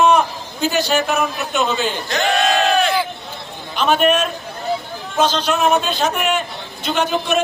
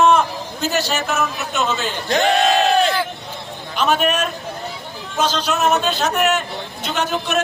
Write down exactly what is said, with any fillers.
বিদেশীকরণ করতে হবে। আমাদের প্রশাসন আমাদের সাথে যোগাযোগ করে